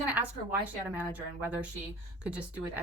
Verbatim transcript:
I'm going to ask her why she had a manager and whether she could just do it as